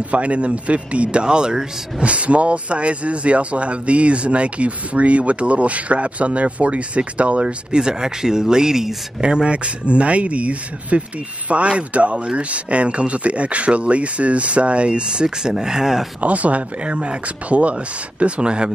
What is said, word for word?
finding them fifty dollars. Small sizes, they also have these Nike Free with the little straps on there, forty-six dollars. These are actually ladies. Air Max nineties, fifty-five dollars, and comes with the extra laces, size six and a half. Also have Air Max Plus. This one I haven't